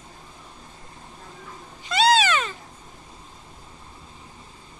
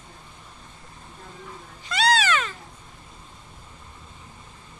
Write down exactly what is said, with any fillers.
(no speech)